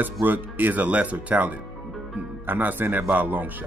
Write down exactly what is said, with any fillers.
Westbrook is a lesser talent. I'm not saying that by a long shot.